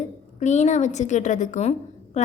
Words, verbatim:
க்ளீனாக வச்சுக்கிடுறதுக்கும்